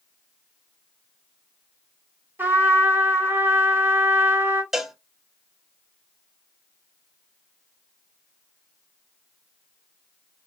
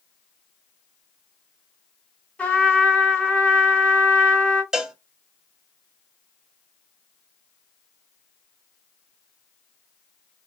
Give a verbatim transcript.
(no speech)